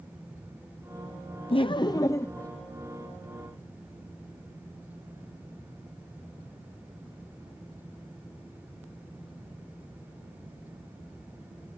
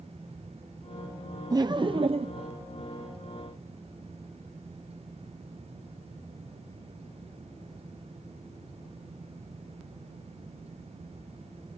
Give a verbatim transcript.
(no speech)